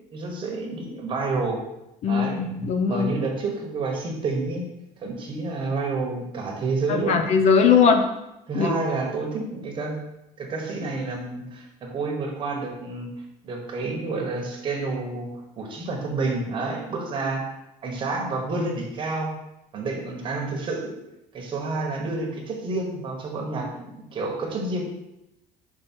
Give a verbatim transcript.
Rất dễ bị viral. Đấy, Ừm, đúng mà rồi. như đợt trước cái bài "Si Tình" ấy, thậm chí là viral cả thế giới Trong luôn. cả thế giới luôn. Thứ Nghịch. hai là tôi thích cái ca cái ca sĩ này là là cô ấy vượt qua được, ừm, được cái, gọi là, scandal của chính bản thân mình, đấy, bước ra ánh sáng và vươn lên đỉnh cao, khẳng định là tài năng thực sự. Cái số hai là đưa được cái chất riêng vào trong âm nhạc, kiểu, có chất riêng.